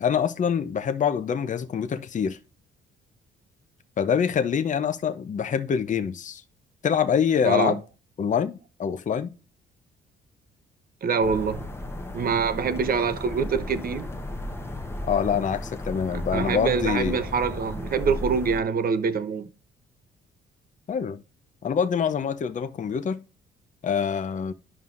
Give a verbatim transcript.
انا اصلا بحب اقعد قدام جهاز الكمبيوتر كتير، فده بيخليني انا اصلا بحب الجيمز. تلعب اي اه. العاب اونلاين او اوفلاين؟ لا والله، ما بحبش اقعد على الكمبيوتر كتير. اه لا، انا عكسك تماما بقى، انا بحب بحب بقضي. الحركة، بحب الخروج يعني بره البيت عموما. حلو. انا بقضي معظم وقتي قدام الكمبيوتر. آه